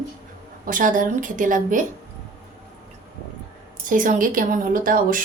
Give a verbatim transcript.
অসাধারণ খেতে লাগবে। সেই সঙ্গে কেমন হলো তা অবশ্যই